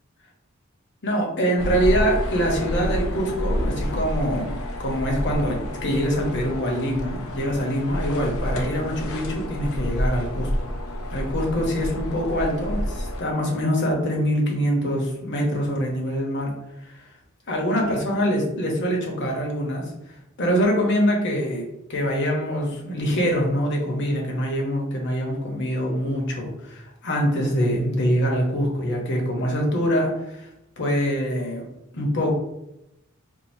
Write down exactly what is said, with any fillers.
No, en realidad la ciudad del Cusco, así como, como es cuando que llegas al Perú o a Lima, llegas a Lima, igual para ir a Machu Picchu tienes que llegar al Cusco. El Cusco sí es un poco alto, está más o menos a tres mil quinientos metros sobre el nivel del mar. A algunas personas les, les suele chocar, algunas, pero se recomienda que, que vayamos ligeros, ¿no? De comida, que no hayamos, que no hayamos comido mucho antes de, de llegar al Cusco, ya que como es altura, puede un poco.